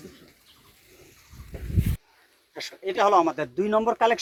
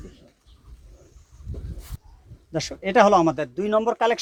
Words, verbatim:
দর্শক, এটা হলো আমাদের দুই নম্বর কালেকশন।